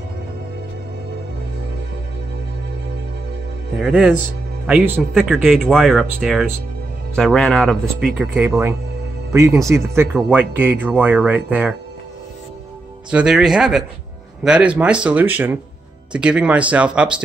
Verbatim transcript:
There it is. I used some thicker gauge wire upstairs, because I ran out of the speaker cabling. But you can see the thicker white gauge wire right there. So there you have it. That is my solution to giving myself upstairs